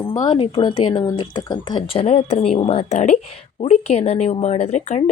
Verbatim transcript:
ತುಂಬ ನಿಪುಣತೆಯನ್ನು ಹೊಂದಿರತಕ್ಕಂತಹ ಜನರ ಹತ್ರ ನೀವು ಮಾತಾಡಿ ಹೂಡಿಕೆಯನ್ನು ನೀವು ಮಾಡಿದ್ರೆ ಖಂಡಿತ